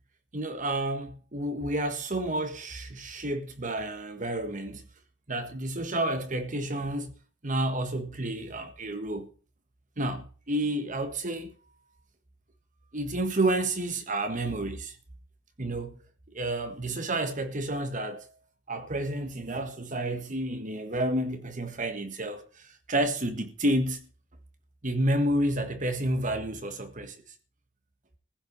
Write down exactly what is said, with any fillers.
You know, um, w- we are so much shaped by our environment that the social expectations now also play um, a role. Now, e- I would say it influences our memories. You know, um, the social expectations that are present in that society, in the environment the person finds itself, tries to dictate the memories that the person values or suppresses.